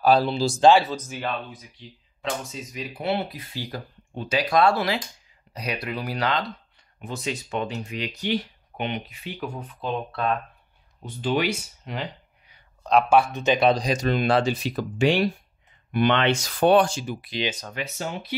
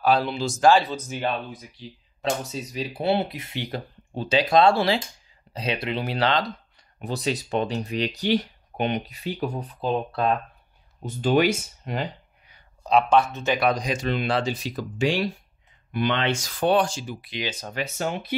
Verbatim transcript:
a luminosidade. Vou desligar a luz aqui para vocês verem como que fica o teclado, né? Retroiluminado. Vocês podem ver aqui como que fica. Eu vou colocar os dois, né? A parte do teclado retroiluminado ele fica bem mais forte do que essa versão aqui.